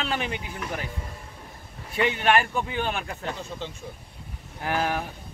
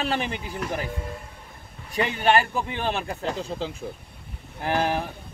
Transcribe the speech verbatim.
নামে মিটিশন করাইছে, সেই রায়ের কপিও আমার কাছে। কত শতাংশ?